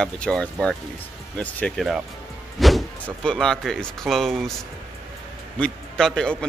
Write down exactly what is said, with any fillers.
have to charge Barclays. Let's check it out. So Foot Locker is closed. We thought they opened